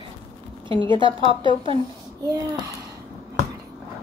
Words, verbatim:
Can you get that popped open? Yeah.